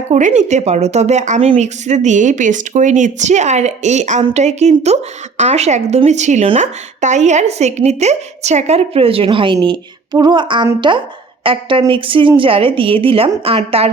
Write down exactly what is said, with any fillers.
করে নিতে পারো। তবে আমি মিক্সিতে দিয়েই পেস্ট করে নিচ্ছি। আর এই আমটায় কিন্তু আঁশ একদমই ছিল না, তাই আর সেকনিতে ছ্যাঁকার প্রয়োজন হয়নি। পুরো আমটা একটা মিক্সিং জারে দিয়ে দিলাম আর তার